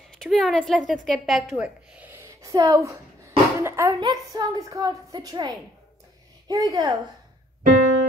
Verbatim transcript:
to be honest, let's just get back to it. So, our next song is called The Train. Here we go.